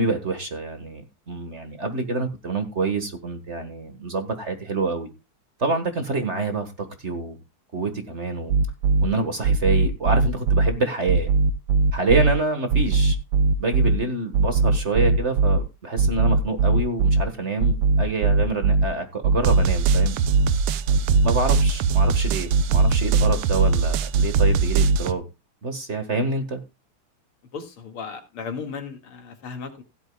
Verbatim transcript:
دي بقت وحشة يعني امم، يعني قبل كده أنا كنت بانام كويس وكنت يعني مضبّط حياتي حلو أوي، طبعًا ده كان فارق معايا بقى في طاقتي وقوتي كمان و وإن أنا أبقى صاحي فايق وعارف أنت كنت باحب الحياة، حاليًا أنا ما فيش، باجي بالليل باسهر شوية كده فباحس إن أنا مخنوق أوي ومش عارف أنام، آجي أغامر إن أ أك أجرّب أنام فاهم؟ ما باعرفش، ما أعرفش ليه، ما أعرفش إيه الأرق ده والّا ليه طيب بييجي لي اضطراب، بس يعني فاهمني أنت؟ بُص، هو عمومًا آآ فاهمك